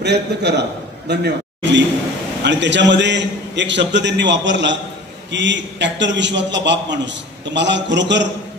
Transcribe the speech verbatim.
प्रयत्न करा. धन्यवाद. आणि त्याच्यामध्ये एक शब्द त्यांनी वापरला की ट्रॅक्टर विश्वातला बाप माणूस. तर मला खरोखर